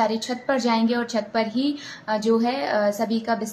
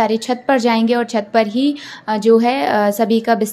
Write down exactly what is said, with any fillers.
सारे छत पर जाएंगे और छत पर ही जो है सभी का